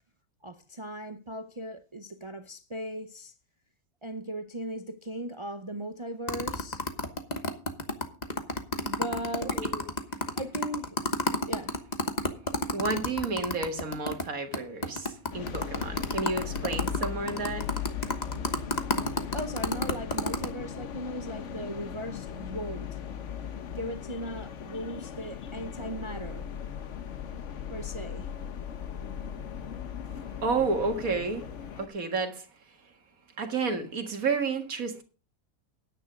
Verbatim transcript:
of time, Palkia is the god of space, and Giratina is the king of the multiverse. But I think, yeah, What do you mean there's a multiverse in Pokemon? Can you explain some more of that? oh, sorry, not like multiverse, like you know, it's like the reverse world. Giratina rules the antimatter, per se. Oh, okay. Okay, that's again, it's very interesting